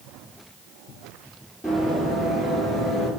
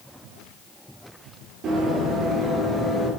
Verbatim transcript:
(no speech)